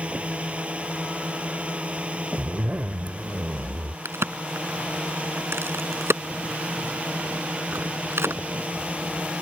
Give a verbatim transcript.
(no speech)